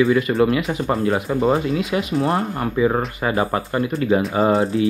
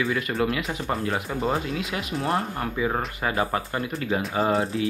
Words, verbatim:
Di video sebelumnya saya sempat menjelaskan bahwa ini saya semua hampir saya dapatkan itu di, uh, di